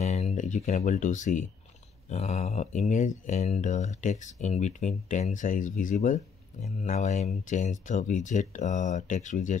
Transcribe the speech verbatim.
and you can able to see uh, image and uh, text in between ten size visible. And now I am changed the widget uh, text widget